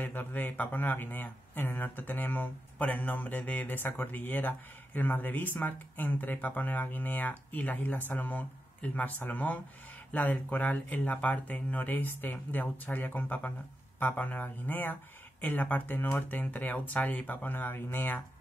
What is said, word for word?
alrededor de Papua Nueva Guinea. En el norte tenemos, por el nombre de, de esa cordillera, el mar de Bismarck, entre Papua Nueva Guinea y las Islas Salomón, el mar Salomón. La del Coral en la parte noreste de Australia con Papua, Papua Nueva Guinea. En la parte norte entre Australia y Papua Nueva Guinea